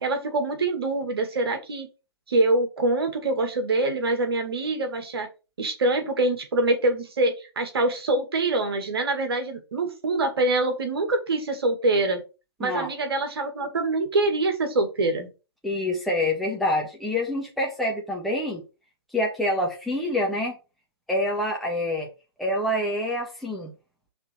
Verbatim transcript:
ela ficou muito em dúvida, será que, que eu conto que eu gosto dele, mas a minha amiga vai achar estranho, porque a gente prometeu de ser as tais solteironas, né? Na verdade, no fundo, a Penélope nunca quis ser solteira, mas Não. a amiga dela achava que ela também queria ser solteira. Isso, é verdade. E a gente percebe também que aquela filha, né, ela é, ela é assim,